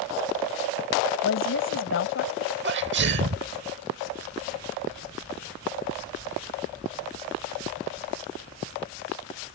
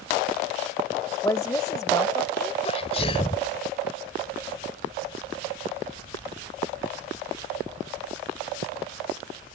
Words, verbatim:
Was Missus Belthorpe here?